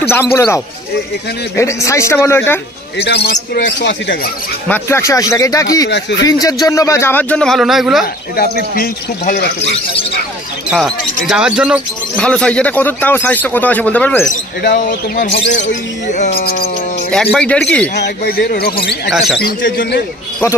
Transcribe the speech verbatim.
দাম বলে দাও। এখানে সাইজটা বলো। এটা এটা মাত্র একশো আশি টাকা। মাত্র একশো আশি টাকা। এটা কি ফিঞ্চের জন্য বা জাভার জন্য ভালো না এগুলো? এটা আপনি ফিঞ্চ খুব ভালো রাখতে পারেন। হ্যাঁ, জাভার জন্য ভালো সাইজ। এটা কত তাও সাইজটা কত আছে বলতে পারবে? এটাও তোমার হবে ওই এক বাই দেড় কি? হ্যাঁ, এক বাই দেড় ওরকমই। আচ্ছা, ফিঞ্চের জন্য কত?